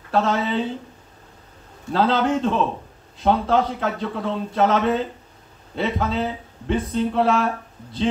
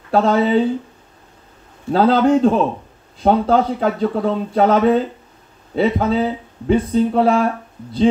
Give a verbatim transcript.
তারা এই নানাবিধ সন্ত্রাসী কার্যক্রম চালাবে, এখানে বিশৃঙ্খলা